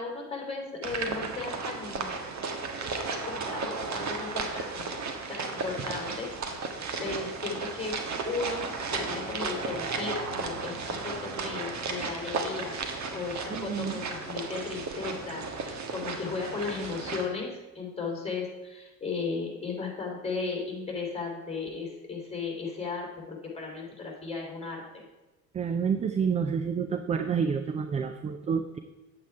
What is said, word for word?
Uno tal vez, eh, no sea tan escuchado, tal vez no sea tan, tan importante, eh, siento que uno tiene como sentir, como que estas fotos mías, de alegría, o estas fotos me transmite tristeza, como que juega con las emociones, entonces eh, es bastante interesante es- ese, ese arte, porque para mí la fotografía es un arte. Realmente sí, no sé si tú te acuerdas y yo te mandé la foto